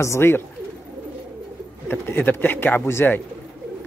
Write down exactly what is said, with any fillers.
صغير. اذا بتحكي ابو زاي